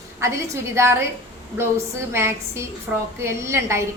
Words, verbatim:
അതിൽ churidar, blouse, maxi, frock എല്ലാം ഉണ്ടായിരിക്കും.